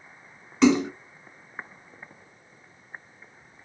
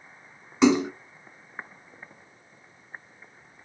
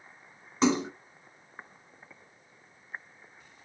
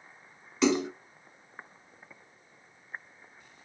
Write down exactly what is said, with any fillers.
(no speech)